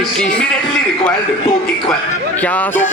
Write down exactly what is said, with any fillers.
immediately required to equal. क्या